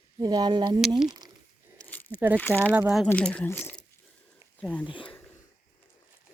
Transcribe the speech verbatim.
రాళ్ళన్నీ ఇక్కడ చాలా బాగుంటాయి ఫ్రెండ్స్. చూడండి.